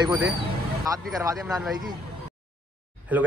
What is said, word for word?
को दे, आप भी करवा दे इमरान भाई की। हेलो